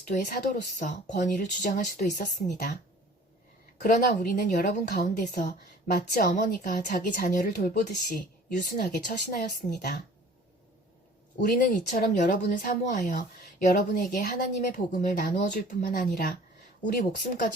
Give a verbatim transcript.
그리스도의 사도로서 권위를 주장할 수도 있었습니다. 그러나 우리는 여러분 가운데서 마치 어머니가 자기 자녀를 돌보듯이 유순하게 처신하였습니다. 우리는 이처럼 여러분을 사모하여 여러분에게 하나님의 복음을 나누어 줄 뿐만 아니라 우리 목숨까지